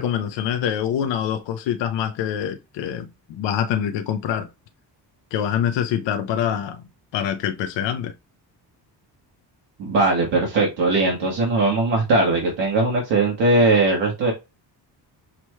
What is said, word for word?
recomendaciones de una o dos cositas más que, que vas a tener que comprar, que vas a necesitar para, para que el P C ande. Vale, perfecto, Lía. Entonces nos vemos más tarde. Que tengas un excelente resto de